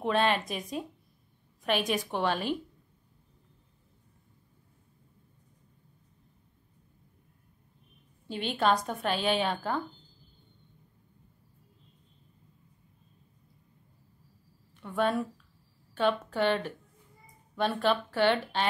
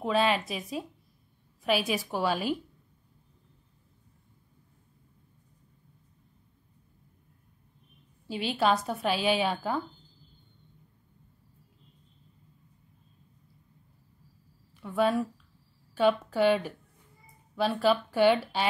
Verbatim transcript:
కూడా యాడ్ చేసి ఫ్రై చేసుకోవాలి. ఇవి కాస్త ఫ్రై అయ్యాక one cup curd one cup curd add